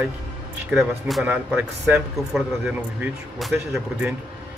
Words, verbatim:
inscreva-se no canal para que sempre que eu for trazer novos vídeos, você esteja por dentro